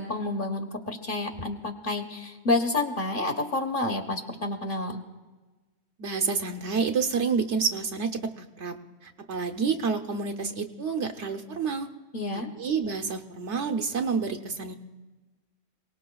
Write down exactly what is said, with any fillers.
gampang membangun kepercayaan pakai bahasa santai atau formal ya pas pertama kenalan? Bahasa santai itu sering bikin suasana cepat akrab, apalagi kalau komunitas itu nggak terlalu formal. Iya. Tapi bahasa formal bisa memberi kesan